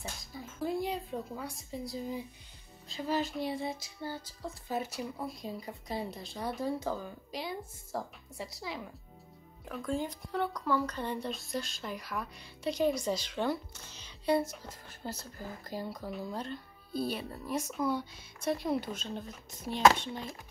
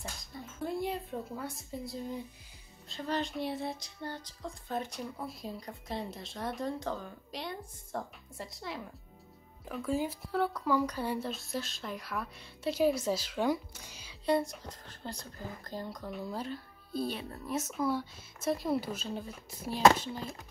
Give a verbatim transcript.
zaczynaj. Ale nie, vlogmasy będziemy przeważnie zaczynać otwarciem okienka w kalendarzu adwentowym, więc co, zaczynajmy. Ogólnie w tym roku mam kalendarz ze Schleicha, tak jak w zeszłym, więc otwórzmy sobie okienko numer jeden. Jest ono całkiem duże, nawet nie wiem czy naj...